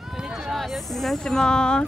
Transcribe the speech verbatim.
こんにちは。お願いします。